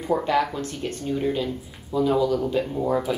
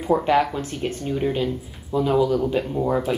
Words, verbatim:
report back once he gets neutered and we'll know a little bit more. But